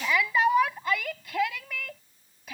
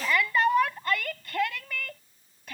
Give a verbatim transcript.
And